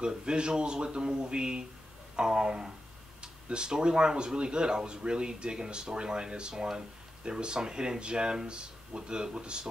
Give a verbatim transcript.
good visuals with the movie. Um, the storyline was really good. I was really digging the storyline in this one. There was some hidden gems with the with the story.